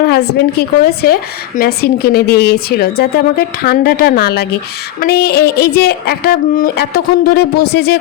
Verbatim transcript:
Husband কী করেছে, machine কিনে দিয়ে গিয়েছিলো যাতে আমাকে ঠান্ডাটা না লাগে। মানে এই যে একটা এতক্ষণ ধরে বসে যে